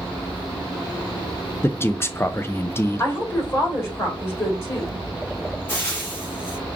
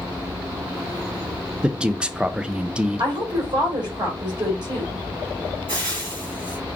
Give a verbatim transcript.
The Duke's property, indeed. I hope your father's crop was good, too.